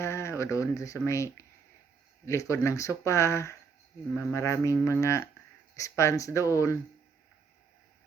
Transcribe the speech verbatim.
O doon sa may likod ng sopa, maraming mga spans doon.